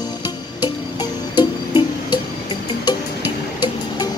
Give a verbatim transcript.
(no speech)